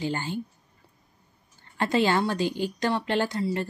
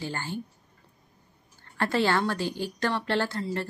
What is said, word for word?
आहे. आता यामध्ये एकदम आपल्याला थंड